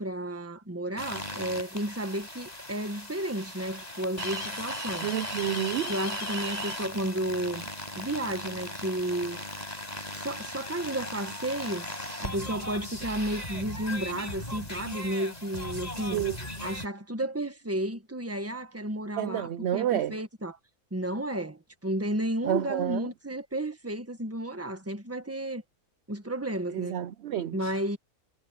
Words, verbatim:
pra morar, é, tem que saber que é diferente, né? Tipo, as duas situações. Uhum. Eu acho que também a pessoa quando viaja, né? Que só, só tá indo a passeio, a pessoa pode ficar meio que deslumbrada, assim, sabe? Meio que, assim, achar que tudo é perfeito e aí, ah, quero morar É, lá não, porque é não é. perfeito e tal. Não é. Tipo, não tem nenhum lugar no Aham, mundo que seja perfeito, assim, pra morar. Sempre vai ter os problemas, né? exatamente. Mas